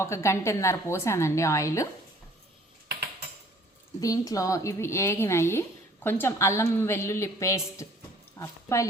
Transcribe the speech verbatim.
ఒక గంటన్నర పోసానండి ఆయిల్. దీంట్లో ఇవి ఏగినాయి. కొంచెం అల్లం వెల్లుల్లి పేస్ట్, అప్పాలి